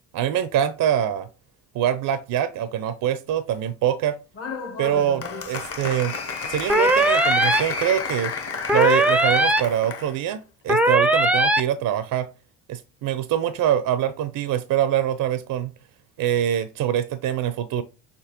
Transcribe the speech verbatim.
A mí me encanta jugar Blackjack, aunque no apuesto, también póker, pero este sería un buen tema de conversación. Creo que lo de- dejaremos para otro día. Este, ahorita me tengo que ir a trabajar. Es- me gustó mucho hablar contigo. Espero hablar otra vez con eh, sobre este tema en el futuro.